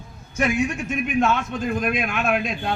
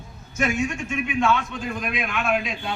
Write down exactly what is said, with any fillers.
சரி, இதுக்கு திருப்பி இந்த ஆஸ்பத்திரி உதவியை நாட வேண்டிய